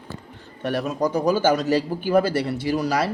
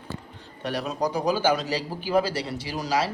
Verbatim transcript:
তাহলে এখন কত হলো, তাহলে লিখবো কীভাবে দেখেন, জিরো নাইন